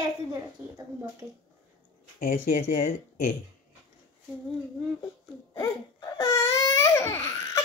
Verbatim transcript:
ऐसे दे रखी है तब घुमा के, ऐसे ऐसे ऐसे ए